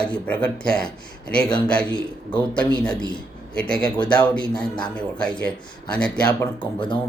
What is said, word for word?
ગંગાજી પ્રગટ થયા અને એ ગંગાજી ગૌતમી નદી એટલે કે ગોદાવરીના નામે ઓળખાય છે અને ત્યાં પણ કુંભનો